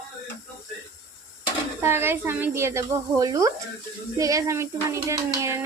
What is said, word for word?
তার গাইস আমি দিয়ে দেবো হলুদ। ঠিক আছে, আমি একটুখানি এটা নিয়ে